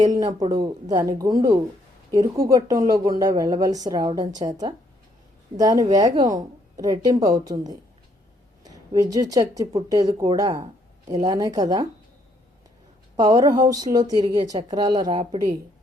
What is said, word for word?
తేలినప్పుడు దాని గుండు ఇరుకుగొట్టంలో గుండా వెళ్ళవలసి రావడం చేత దాని వేగం రెట్టింపు అవుతుంది. విద్యుత్ శక్తి పుట్టేది కూడా ఇలానే కదా. పవర్ హౌస్లో తిరిగే చక్రాల రాపిడి